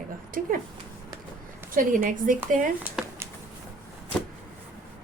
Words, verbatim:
ठीक है, चलिए नेक्स्ट देखते हैं।